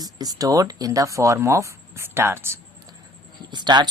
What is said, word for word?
stored in the form of starch. Starch